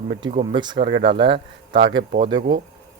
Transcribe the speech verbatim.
मिट्टी को मिक्स करके डाला है ताकि पौधे को